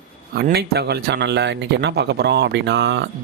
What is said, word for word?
அன்னை தகவல் சேனலில் இன்றைக்கி என்ன பார்க்க போகிறோம் அப்படின்னா